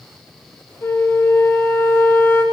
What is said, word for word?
(no speech)